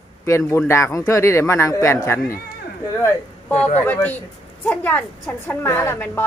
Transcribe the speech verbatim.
เปลี่ยนบุญดาของเธอที่ได้มานั่งแปลนฉันนี่บ่ปกติฉันย่านฉันฉันมาแล้วแม่นบ่